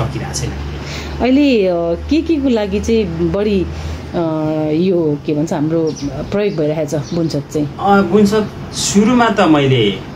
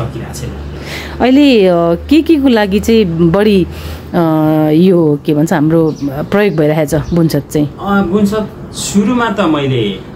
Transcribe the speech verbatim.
सकिरहेको छैन। अहिले के के को लागि चाहिँ बढी यो के भन्छ हाम्रो प्रयोग भइरहेछ बुनसक चाहिँ? बुनसक सुरुमा त मैले